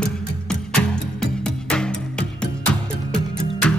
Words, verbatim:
(no speech)